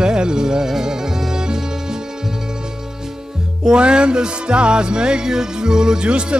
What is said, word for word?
When the stars make you drool just a